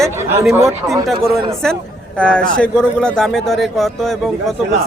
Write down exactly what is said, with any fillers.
উনি মোট তিনটা গরু এনেছেন। সেই গরুগুলো দামে দরে কত এবং কত